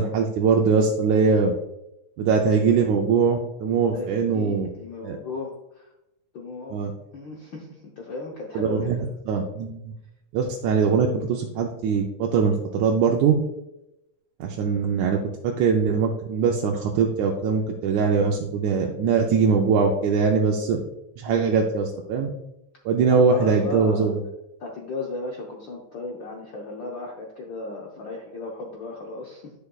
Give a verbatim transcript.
حالتي برضه يا اسطى اللي هي بتاعت هيجيلي موجوع دموع في عينه. موجوع دموع. اه انت فاهم، كانت حلوه الأغنية جدا. اه يا اسطى يعني الأغنية كانت بتوصف حالتي في فترة من الفترات برضه، عشان يعني كنت فاكر إن ممكن بس عن خطيبتي أو كده ممكن ترجع لي مثلا تقول لي إنها تيجي موجوعة وكده يعني، بس مش حاجة جت يا اسطى فاهم. وأدينا أول واحد خلاص هيتجوز بقى، أهو. انت هتتجوز بقى يا باشا، وكل سنه وانت طيب، يعني شغل لها بقى حاجات كده فرايحي كده وحب بقى خلاص.